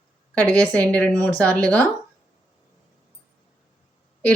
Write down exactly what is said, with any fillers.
కడిగేసేయండి రెండు మూడు సార్లుగా.